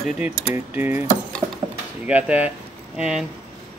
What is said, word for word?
So you got that, and